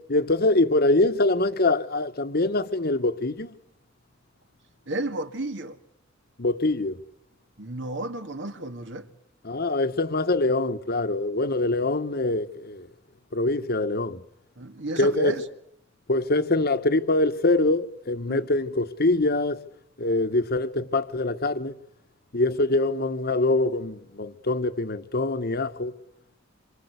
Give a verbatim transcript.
Y entonces, y por allí en Salamanca ah, también hacen el botillo. El botillo. Botillo. No, no conozco, no sé. Ah, eso es más de León, claro. Bueno, de León, eh, eh, provincia de León. ¿Y eso qué, qué es? es? Pues es en la tripa del cerdo, eh, meten costillas, eh, diferentes partes de la carne, y eso lleva un, un adobo con un montón de pimentón y ajo,